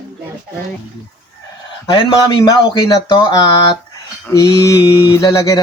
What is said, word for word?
Ayan mga Mima, okay na to at ilalagay na